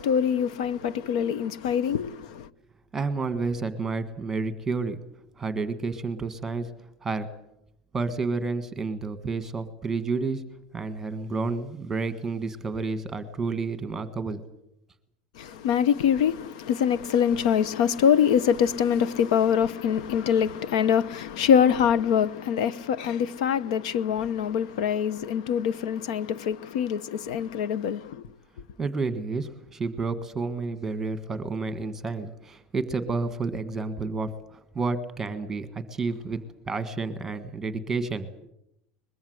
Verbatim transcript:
Story you find particularly inspiring? I have always admired Marie Curie, her dedication to science, her perseverance in the face of prejudice, and her groundbreaking discoveries are truly remarkable. Marie Curie is an excellent choice. Her story is a testament of the power of in- intellect and a sheer hard work, and the effort, and the fact that she won Nobel Prize in two different scientific fields is incredible. It really is. She broke so many barriers for women in science. It's a powerful example of what can be achieved with passion and dedication.